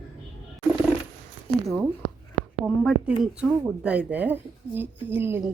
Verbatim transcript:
ಇದು ಒಂಬತ್ತು ಇಂಚು ಉದ್ದ ಇದೆ. ಇಲ್ಲಿಂದ